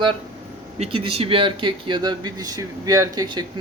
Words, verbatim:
İki dişi bir erkek ya da bir dişi bir erkek şeklinde